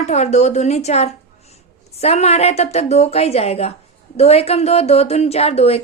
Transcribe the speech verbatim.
आठ और दो दूनी चार, सम आ रहा है तब तक दो का ही जाएगा। दो एकम दो, दो दूनी चार, दो एक